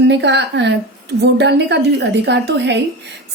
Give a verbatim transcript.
का वोट डालने का अधिकार तो है ही,